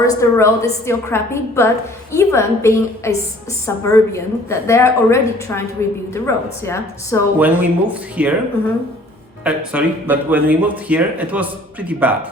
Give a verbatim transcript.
The road is still crappy, but even being a suburban, that they're already trying to rebuild the roads. Yeah. So when we moved here, mm-hmm. uh, sorry, but when we moved here, it was pretty bad.